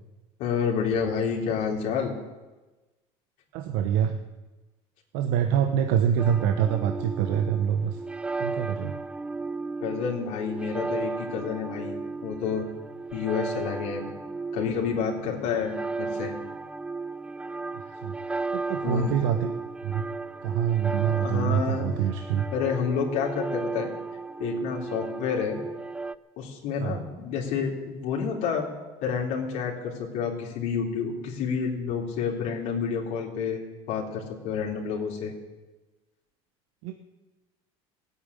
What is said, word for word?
और बढ़िया भाई, क्या हाल चाल। बस बढ़िया। बस बैठा हूँ, अपने कजिन के साथ बैठा था, बातचीत कर रहे थे हम लोग बस। तुम क्या कर रहे हो? कजन भाई, मेरा तो एक ही कजन है भाई। वो तो यूएस चला गया है अभी। कभी कभी बात करता है मेरे से। अच्छा। तब तो फ़ोन पे ही हाँ। बातें करते होंगे। कहाँ मिलना और जुलना तो हाँ। बहुत ही मुश्किल। अरे हम लोग क्या करते हैं पता है, एक ना सॉफ्टवेयर है, उसमें ना, हाँ। जैसे वो नहीं होता, रैंडम चैट कर सकते हो आप किसी भी यूट्यूब किसी भी लोग से, रैंडम वीडियो कॉल पे बात कर सकते हो रैंडम लोगों से। ये